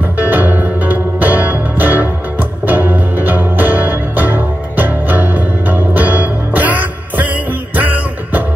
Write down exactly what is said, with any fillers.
(no speech)